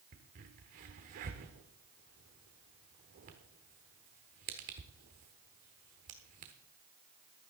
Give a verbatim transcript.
(no speech)